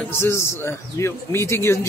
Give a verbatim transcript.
This is uh, we are meeting in